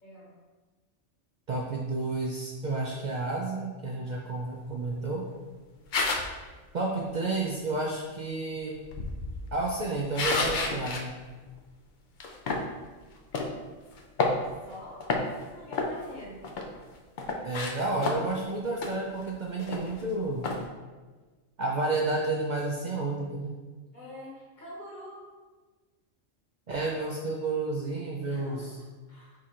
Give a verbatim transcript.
Top dois eu acho que é a Ásia, que a gente já com- comentou. Top três eu acho que a Oceania, então eu vou falar. Só Rio de Janeiro. É da hora, eu gosto muito da Austrália porque também tem muito. A variedade de animais assim é única, né? É, canguru. É, ver uns canguruzinhos, ver uns.